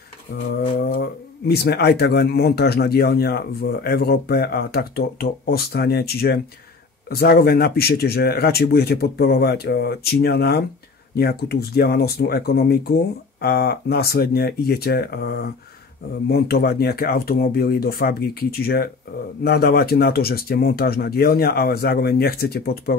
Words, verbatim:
My sme aj tak len montážna dielňa v Európe a takto to ostane. Čiže zároveň napíšete, že radšej budete podporovať Číňana, nejakú tú vzdialenostnú ekonomiku a následne idete montovať nejaké automobily do fabriky. Čiže nadávate na to, že ste montážna dielňa, ale zároveň nechcete podporovať